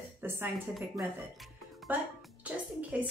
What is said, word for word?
the scientific method. But just in case